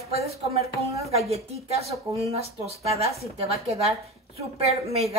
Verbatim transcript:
Puedes comer con unas galletitas o con unas tostadas y te va a quedar súper mega